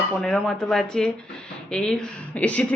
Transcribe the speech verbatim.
পনেরো মতো বাজে। এই এসি